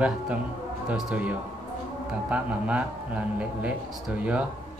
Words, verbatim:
Mbah teng kita sedaya, bapak, mama, lan lek-lek sedaya